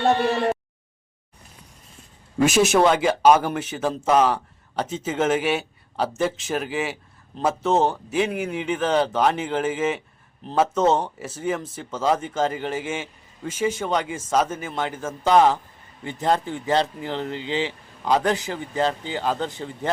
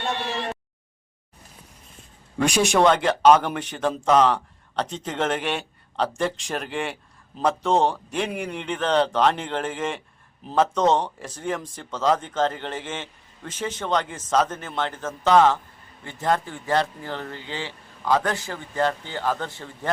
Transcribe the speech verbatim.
ವಿಶೇಷವಾಗಿ ಆಗಮಿಸಿದಂಥ ಅತಿಥಿಗಳಿಗೆ, ಅಧ್ಯಕ್ಷರಿಗೆ ಮತ್ತು ದೇಣಿಗೆ ನೀಡಿದ ದಾನಿಗಳಿಗೆ ಮತ್ತು ಎಸ್ ಡಿ ಎಮ್ ಸಿ ಪದಾಧಿಕಾರಿಗಳಿಗೆ, ವಿಶೇಷವಾಗಿ ಸಾಧನೆ ಮಾಡಿದಂಥ ವಿದ್ಯಾರ್ಥಿ ವಿದ್ಯಾರ್ಥಿನಿಗಳಿಗೆ, ಆದರ್ಶ ವಿದ್ಯಾರ್ಥಿ ಆದರ್ಶ ವಿದ್ಯಾರ್ಥಿ